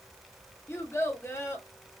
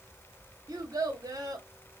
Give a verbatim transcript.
You go, girl.